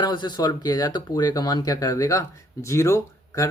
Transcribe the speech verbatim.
उसे सॉल्व किया जाए तो पूरे का मान क्या कर देगा, जीरो कर